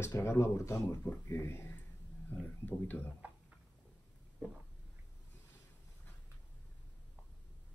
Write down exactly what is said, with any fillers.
Estragar lo abortamos porque... A ver, un poquito de agua.